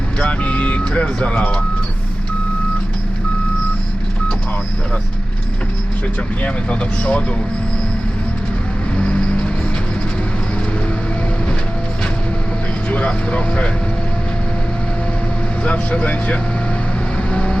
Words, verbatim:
Gami krew zalała. O, teraz przeciągniemy to do przodu. Po tych dziurach trochę zawsze będzie